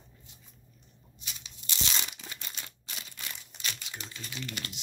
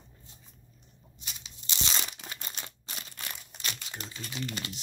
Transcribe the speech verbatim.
Let's go through these.